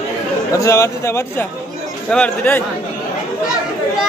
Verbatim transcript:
Baca baca baca baca. Sabar tidak?